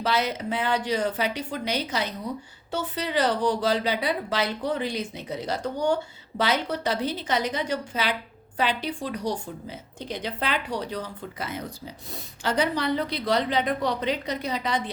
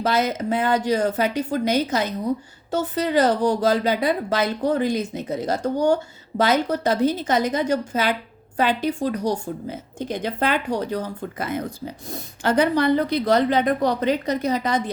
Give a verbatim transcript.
Bye मैं आज fatty food नहीं खाई हूँ, तो फिर वो गॉल ब्लैडर बाइल को रिलीज़ नहीं करेगा। तो वो बाइल को तभी निकालेगा जब फैट फैटी फूड हो फूड में, ठीक है, जब फैट हो जो हम फूड खाएं उसमें। अगर मान लो कि गॉल ब्लैडर को ऑपरेट करके हटा दिया